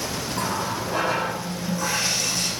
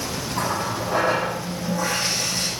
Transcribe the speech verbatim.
(no speech)